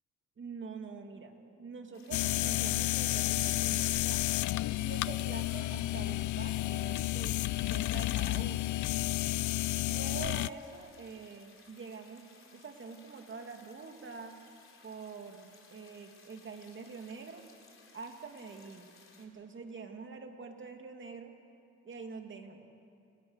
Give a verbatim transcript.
No, no, mira, nosotros iniciamos el recorrido turística haciendo viaje hasta Bogotá, que se encuentra en Carabobo. Luego de eso, eh, llegamos, o sea, hacemos como toda la ruta por eh, el cañón de Río Negro hasta Medellín. Entonces llegamos al aeropuerto de Río Negro y ahí nos dejan.